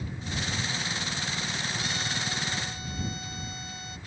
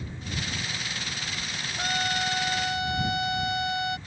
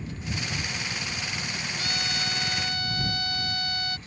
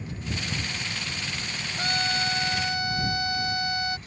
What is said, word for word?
(no speech)